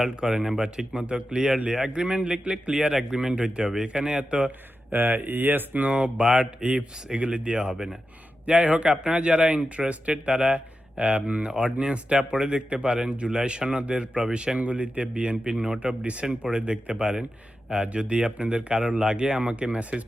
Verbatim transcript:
করে না বা ঠিকমতো ক্লিয়ারলি অ্যাগ্রিমেন্ট লিখলে ক্লিয়ার অ্যাগ্রিমেন্ট হইতে হবে। এখানে এত ইয়েস নো বাট ইফস এগুলি দিয়ে হবে না। যাই হোক, আপনারা যারা ইন্টারেস্টেড তারা অর্ডিন্যান্সটা পড়ে দেখতে পারেন। জুলাই সনদের প্রভিশনগুলিতে বিএনপির নোট অফ ডিসেন্ট পড়ে দেখতে পারেন। যদি আপনাদের কারো লাগে আমাকে মেসেজ